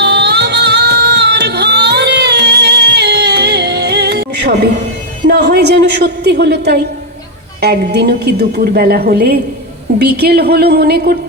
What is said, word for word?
সবে না হয় যেন সত্যি হলো তাই। একদিনও কি দুপুর বেলা হলে বিকেল হলো মনে করতে